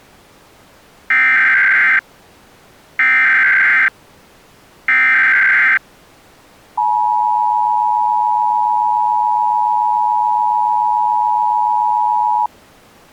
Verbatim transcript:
(no speech)